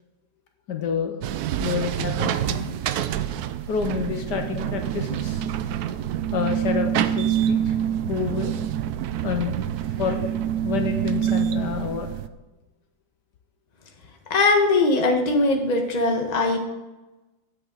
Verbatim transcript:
The loading happens. Pro may be starting practices. Uh, Shadow should speak. Who will and for when it wins an uh, award. And the ultimate betrayal, I